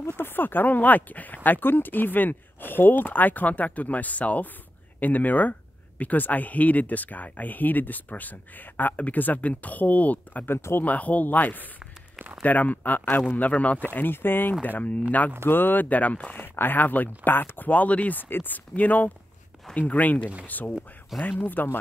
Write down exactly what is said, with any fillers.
What the fuck? I don't like it. I couldn't even hold eye contact with myself in the mirror because I hated this guy. I hated this person. Uh, because I've been told, I've been told my whole life that I'm, uh, I will never amount to anything, that I'm not good, that I'm, I have like bad qualities. It's, you know, ingrained in me. So when I moved on my